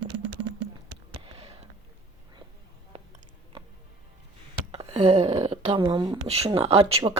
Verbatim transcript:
Ee, tamam. Şunu aç bakalım.